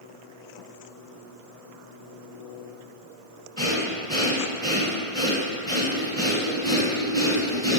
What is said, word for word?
(no speech)